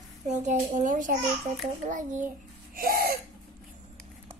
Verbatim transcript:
Nih guys, ini bisa ditutup lagi.